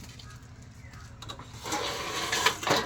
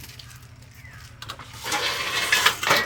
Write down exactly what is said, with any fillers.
(no speech)